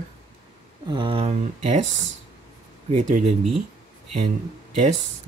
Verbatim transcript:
um, S greater than B and S